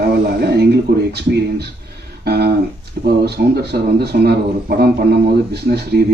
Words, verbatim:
ட்ராவலாக எங்களுக்கு ஒரு எக்ஸ்பீரியன்ஸ். இப்போ சவுந்தர் சார் வந்து சொன்னார், ஒரு படம் பண்ணும்போது பிஸ்னஸ் ரீதியாக